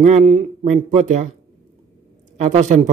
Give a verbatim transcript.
dengan mainboard ya, atas dan bawah.